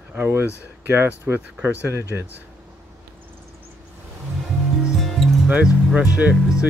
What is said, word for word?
I was gassed with carcinogens. Nice fresh air. So